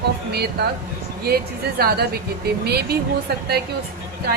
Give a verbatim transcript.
Of May तक ये चीज़ें ज़्यादा बिकी थी। मे भी हो सकता है कि उस